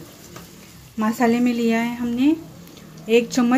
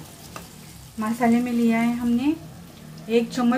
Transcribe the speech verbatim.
मसाले में लिया है हमने एक चम्मच